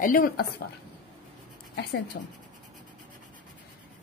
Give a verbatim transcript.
اللون اصفر. احسنتم.